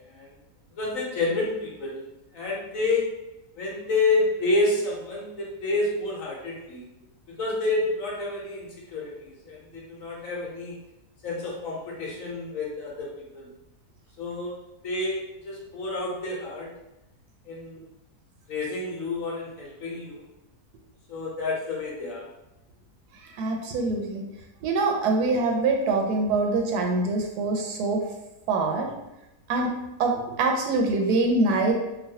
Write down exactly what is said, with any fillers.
and because they're genuine people, and they when they praise someone, they praise wholeheartedly because they do not have any insecurities and they do not have any sense of competition with other people. So they just pour out their heart in praising you or in helping you. So that's the way they are. Absolutely. You know, uh, we have been talking about the challenges for so far, and uh, absolutely being nice